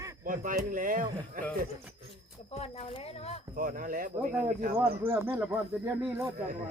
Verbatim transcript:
บอลไปนึงแล้วก็ป้อนเอาแล้วเนาะป้อนเอาแล้วโอ้ยใครที่ป้อนเพื่อแม่ละป้อนแต่เดี๋ยวนี้รถจังหวะ